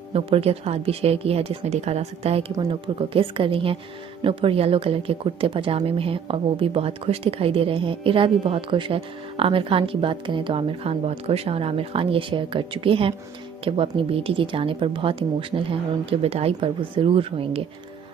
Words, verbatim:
नूपुर के साथ भी शेयर किया है, जिसमें देखा जा सकता है कि वो नूपुर को किस कर रही हैं। नूपुर येलो कलर के कुर्ते पजामे में है और वो भी बहुत खुश दिखाई दे रहे हैं। इरा भी बहुत खुश है। आमिर खान की बात करें तो आमिर खान बहुत खुश हैं और आमिर खान ये शेयर कर चुके हैं कि वो अपनी बेटी के जाने पर बहुत इमोशनल हैं और उनके विदाई पर वो ज़रूर रोएंगे।